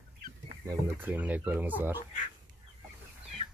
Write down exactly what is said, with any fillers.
Ne burada krem rekorumuz var.